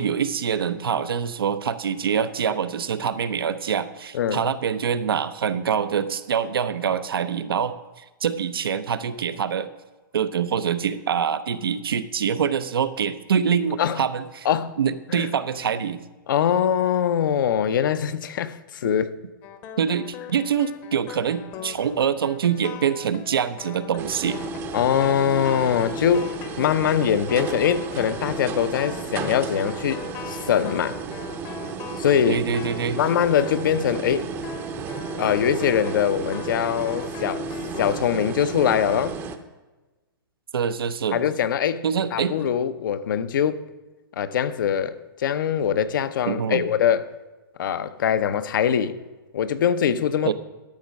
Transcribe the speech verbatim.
有一些人他好像是说他姐姐要嫁，或者是他妹妹要嫁，他那边就会拿很高的要要很高的彩礼，然后这笔钱他就给他的哥哥或者姐啊、呃、弟弟去结婚的时候给对另外、啊、他们啊对方的彩礼。哦，原来是这样子。对对，也就有可能从而中就演变成这样子的东西。哦，就慢慢演变成，因为可能大家都在想要怎样去省嘛，所以对对对对，慢慢的就变成哎，呃，有一些人的我们叫小小聪明就出来了咯。是是是。他就想到哎，就是倒不如我们就呃这样子，将我的嫁妆，哎、嗯，我的呃该讲什么彩礼。我就不用自己出这么